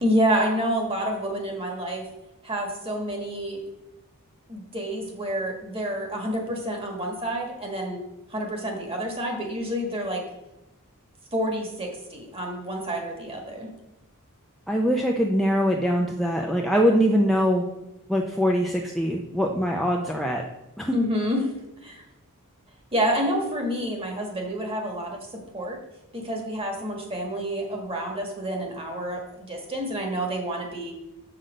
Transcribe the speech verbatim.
Yeah, I know a lot of women in my life have so many days where they're one hundred percent on one side and then one hundred percent the other side, but usually they're like forty sixty on one side or the other. I wish I could narrow it down to that. Like, I wouldn't even know, like, forty sixty, what my odds are at. Mm-hmm. Yeah, I know for me and my husband, we would have a lot of support because we have so much family around us within an hour distance, and I know they want to be